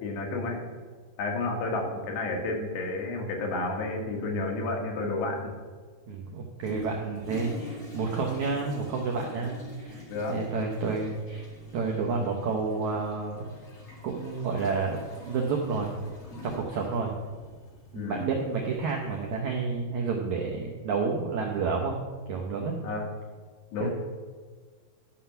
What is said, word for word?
thì nói chung ấy, đấy, hôm nào tôi đọc cái này ở trên cái một cái tờ báo này thì tôi nhớ như vậy nên tôi đố bạn. Ừ, ok bạn, thế một không nhá, một không cho bạn nhá. Được. Thế tôi tôi tôi đố bạn một câu uh, cũng gọi là dân giúp rồi, trong cuộc sống rồi. Ừ. Bạn biết mấy cái than mà người ta hay hay dùng để nấu làm lửa không? Kiểu nướng ấy. À, đúng.